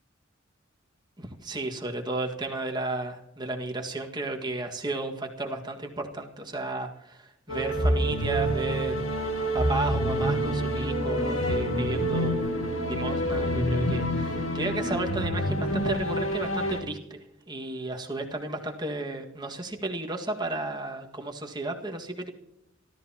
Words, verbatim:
Sí, sobre todo el tema de la, de la migración creo que ha sido un factor bastante importante. O sea, ver familias, ver papás o mamás con sus hijos eh, pidiendo limosna, yo creo que, creo que se ha vuelto una imagen bastante recurrente y bastante triste. Y a su vez también bastante, no sé si peligrosa para como sociedad, pero sí peligrosa